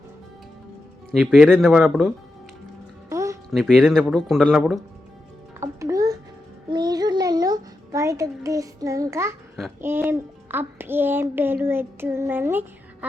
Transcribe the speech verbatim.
నీ పేరేంది అప్పుడు? నీ పేరేంది ఎప్పుడు కుండలినప్పుడు? అప్పుడు మీరు నన్ను బయటకు తీసినాక ఏం ఏం పేరు పెట్టున్నారని